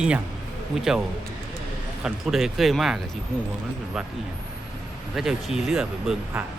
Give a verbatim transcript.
อีหยังผู้เจ้าคันผู้ใดเคยมากก็สิฮู้ว่ามันเป็นวัดอีหยังก็เจ้าขี่เรือไปเบิ่งพระ